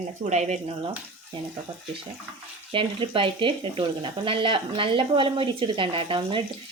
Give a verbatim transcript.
എണ്ണ ചൂടായി വരുന്നുള്ളൂ. ഞാനിപ്പോൾ കുറച്ച് രണ്ട് ട്രിപ്പായിട്ട് ഇട്ട് കൊടുക്കണം. അപ്പോൾ നല്ല നല്ല പോലെ മൊരിച്ചെടുക്കണ്ട കേട്ടോ, ഒന്ന്